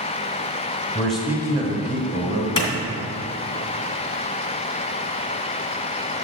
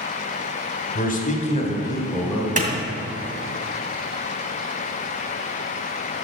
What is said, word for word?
We're speaking of the people, really.